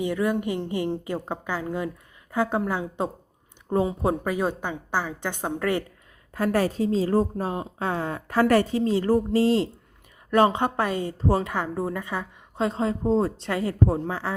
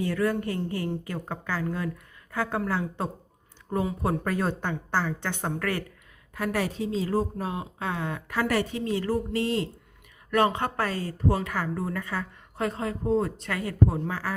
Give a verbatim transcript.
มีเรื่องเฮงๆเกี่ยวกับการเงินถ้ากำลังตกลงผลประโยชน์ต่างๆจะสำเร็จท่านใดที่มีลูกน้องอ่าท่านใดที่มีลูกหนี้ลองเข้าไปทวงถามดูนะคะค่อยๆพูดใช้เหตุผลมาอ้าง